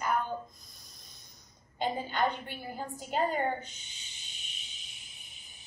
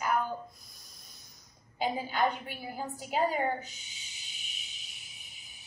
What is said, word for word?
out. And then as you bring your hands together,